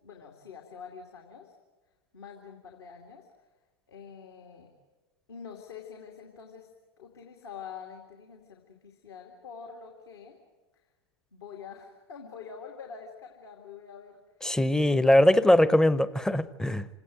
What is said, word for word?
bueno, sí, hace varios años, más de un par de años. Eh, y no sé si en ese entonces utilizaba la inteligencia artificial, por lo que voy a, voy a volver a descargarlo y voy a ver. Sí, la verdad que te lo recomiendo.